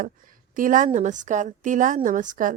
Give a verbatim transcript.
तिला नमस्कार, तिला नमस्कार.